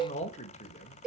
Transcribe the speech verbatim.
No. Pretty, pretty good.